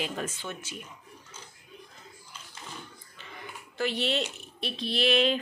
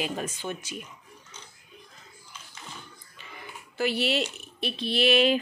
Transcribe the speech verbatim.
Angle सोचिए। तो ये एक ये